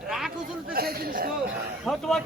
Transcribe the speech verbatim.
রাখো চলতে সেই জিনিস